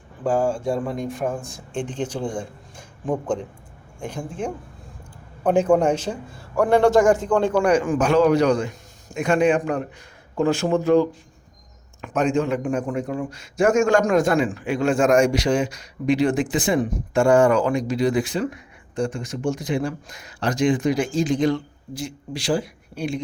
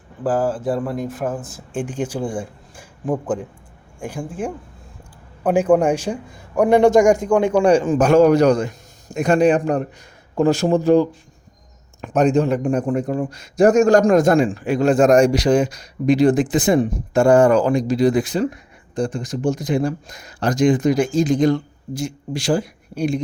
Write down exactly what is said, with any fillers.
বা Germany, France এদিকে চলে যায়, মুভ করে। এখান থেকে অনেক অনায়াসে অন্যান্য জায়গার থেকে অনেক অনায় ভালোভাবে যাওয়া যায়। এখানে আপনার কোনো সমুদ্র পাড়ি দেওয়া লাগবে না, কোনো কোনো যাই হোক, এগুলো আপনারা জানেন, এগুলো যারা এই বিষয়ে ভিডিও দেখতেছেন তারা অনেক ভিডিও দেখছেন, তো এত কিছু বলতে চাই না। আর যেহেতু এটা ইলিগেল বিষয়, ইলিগেল